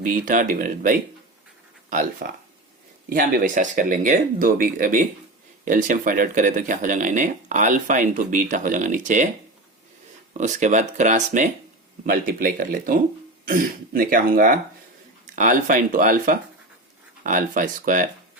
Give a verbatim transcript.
Beta divided by alpha. यहां भी वैसा कर लेंगे, दो भी अभी एलसीएम फाइंड आउट करें तो क्या हो जाएगा, इन्हें अल्फा इंटू बीटा हो जाएगा नीचे, उसके बाद क्रॉस में मल्टीप्लाई कर लेता हूं, क्या होगा alpha into alpha alpha square